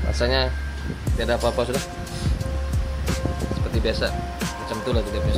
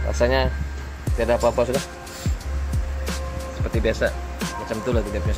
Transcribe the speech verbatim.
Rasanya tidak ada apa-apa sudah. Seperti biasa. Macam itulah dia punya.